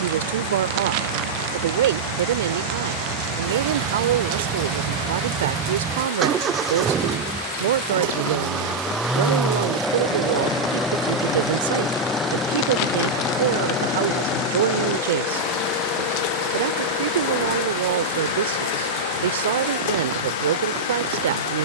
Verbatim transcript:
He was too far off, but the weight hit him in the eye and made him howl in a school as he trotted back to his comrades. Lord Darcy was running along the was in sight. People began to pour out and going in the chase. But after creeping along the wall for a distance, they saw the end of a broken flagstaff near